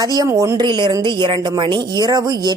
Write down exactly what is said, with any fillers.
மதியம் ஒன்றிலிருந்து இரண்டு மணி, இரவு